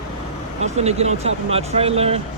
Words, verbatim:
I'm finna get on top of my trailer.